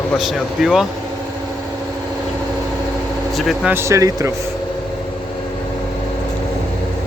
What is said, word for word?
Właśnie odbiło. dziewiętnaście litrów.